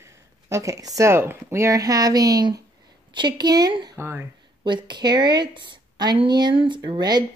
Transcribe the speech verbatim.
Okay, so we are having chicken Hi. with carrots, onions, red